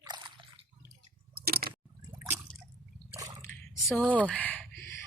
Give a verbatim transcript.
So